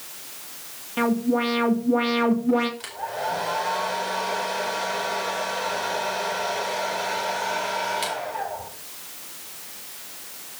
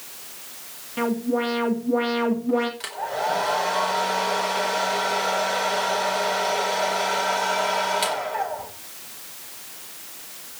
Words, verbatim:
(no speech)